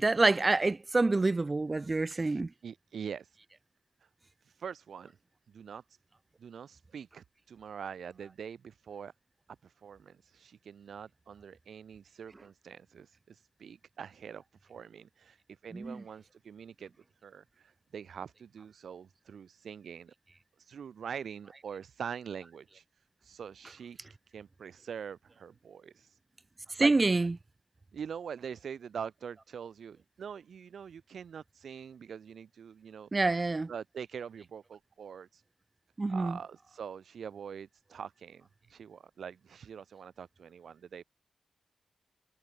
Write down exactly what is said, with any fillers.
That like I, it's unbelievable what you're saying. Y- yes. First one, do not do not speak to Mariah the day before a performance. She cannot, under any circumstances, speak ahead of performing. If anyone wants to communicate with her, they have to do so through singing, through writing, or sign language, so she can preserve her voice. Like, Singing. you know what they say, the doctor tells you, no, you know you cannot sing because you need to, you know Yeah, yeah, yeah. uh, take care of your vocal cords. Hmm. Uh, so she avoids talking. She wa- like she doesn't want to talk to anyone the day.